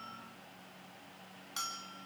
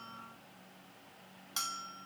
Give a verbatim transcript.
(no speech)